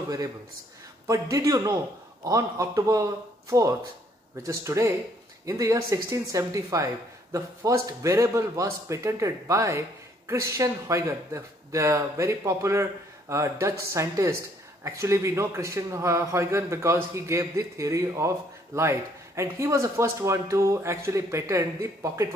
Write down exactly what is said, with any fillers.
variables. But did you know on October fourth, which is today, in the year sixteen seventy-five, the first variable was patented by Christian Huygens, the, the very popular uh, Dutch scientist. Actually, we know Christian Huygens because he gave the theory of light, and he was the first one to actually patent the pocket